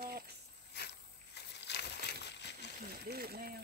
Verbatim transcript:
ดื้อแนว